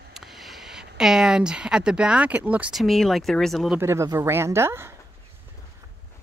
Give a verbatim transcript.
And at the back, it looks to me like there is a little bit of a veranda.